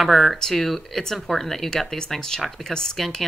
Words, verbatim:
Remember to, it's important that you get these things checked because skin cancer